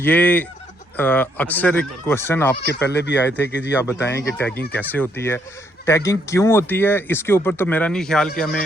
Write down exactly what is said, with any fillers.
ये अक्सर एक क्वेश्चन आपके पहले भी आए थे कि जी आप बताएं कि टैगिंग कैसे होती है, टैगिंग क्यों होती है। इसके ऊपर तो मेरा नहीं ख्याल कि हमें